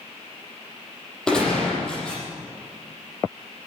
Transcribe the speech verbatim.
(no speech)